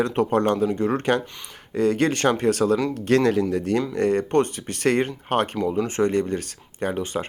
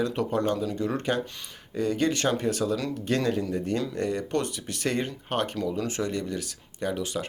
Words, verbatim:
toparlandığını görürken e, gelişen piyasaların genelinde diyeyim e, pozitif bir seyrin hakim olduğunu söyleyebiliriz değerli dostlar.